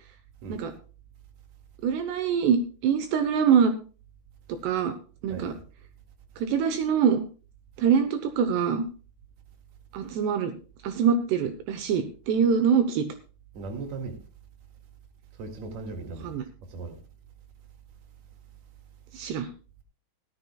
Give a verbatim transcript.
なんか売れないインスタグラマーとかなんか駆け出しのタレントとかが集まる集まってるらしいっていうのを聞いた。何のために？そいつの誕生日のために集まるの？知らん。